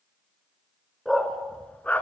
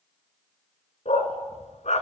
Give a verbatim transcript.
(no speech)